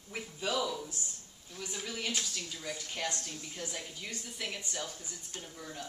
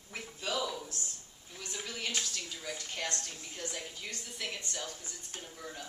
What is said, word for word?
with those, it was a really interesting direct casting because I could use the thing itself because it's going to burn up.